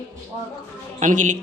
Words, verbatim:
আমি কি